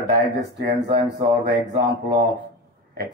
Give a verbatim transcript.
digestive enzymes are the example of